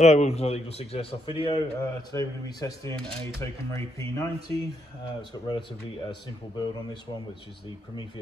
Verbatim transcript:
Hello, welcome to the Legal Six Airsoft video. Uh, today we're going to be testing a Tokamak P ninety. Uh, it's got relatively uh, simple build on this one, which is the Prometheus